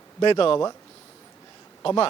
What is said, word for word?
bedava. Ama